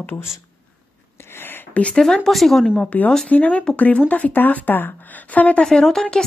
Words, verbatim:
τους. Πίστευαν πως η γονιμοποιώς δύναμη που κρύβουν τα φυτά αυτά θα μεταφερόταν και